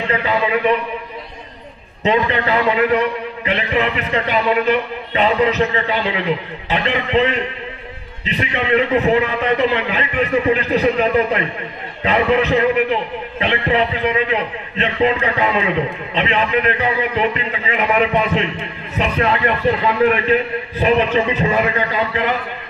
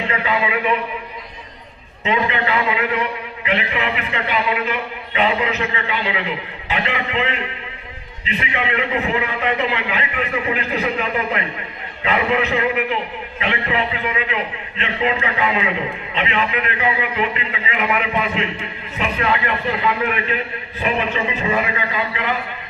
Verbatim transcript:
का काम होने दो, कोर्ट का काम होने दो, कलेक्टर ऑफिस का काम होने दो, कारपोरेशन का काम होने दो। अगर कोई किसी का मेरे को फोन आता है तो मैं नाइट ड्रेस में पुलिस स्टेशन जाता होता है। कारपोरेशन होने दो, कलेक्टर ऑफिस होने दो या कोर्ट का काम होने दो। अभी आपने देखा होगा दो तीन दंगल हमारे पास हुई, सबसे आगे अफसर खान ने रह के सौ बच्चों को छुड़ाने का काम करा